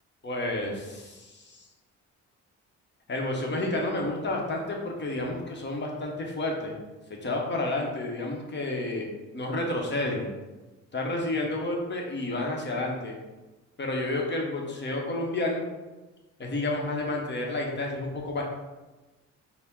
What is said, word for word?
Pues el boxeo mexicano me gusta bastante porque digamos que son bastante fuertes, se echados para adelante, digamos que no retroceden, están recibiendo golpes y van hacia adelante. Pero yo veo que el boxeo colombiano es digamos más de mantener la distancia, es un poco más